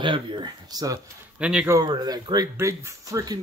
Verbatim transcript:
heavier. So then you go over to that great big freaking